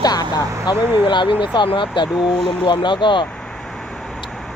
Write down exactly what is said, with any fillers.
จัดอ่ะเขาไม่มีเวลาวิ่งไปซ่อมนะครับแต่ดูรวมๆแล้วก็